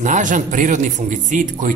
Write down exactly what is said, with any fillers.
Snažan prirodni fungicid koji